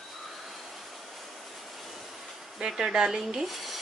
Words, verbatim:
batter डालेंगे